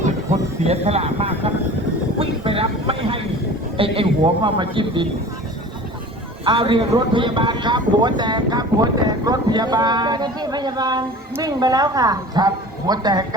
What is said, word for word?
เป็นคนเสียสละมากครับวิ่งไปรับไม่ให้ไอ้ไอ้หัวมามาจิ้มดินอาเรียกรถพยาบาลครับหัวแตกครับหัวแตกรถพยาบาลรถพยาบาลวิ่งไปแล้วค่ะครับหัวแตก